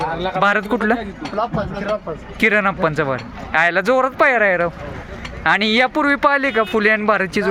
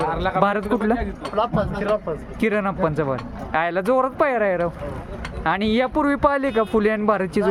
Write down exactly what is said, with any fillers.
भारत कुठला? किरण अप्पांचा भारत. आयला जोरात पायर आहे राव. आणि यापूर्वी पाहिले का फुले आणि भारतची?